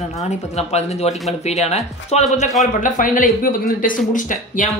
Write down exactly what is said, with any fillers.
நானே பார்த்தீங்கன்னா பதினஞ்சு வாட்டிக்கு மேலே ஃபெயில் ஆனேன். ஸோ அதை பற்றி கவலைப்படல. ஃபைனலாக எப்படியோ பார்த்தீங்கன்னா டெஸ்ட் முடிச்சிட்டேன். ஏன்